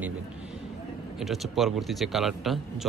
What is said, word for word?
নেবেন। এটা হচ্ছে পরবর্তী যে কালারটা